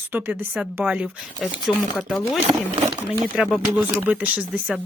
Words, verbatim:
сто п'ятдесят балів в цьому каталозі. Мені треба було зробити шістдесят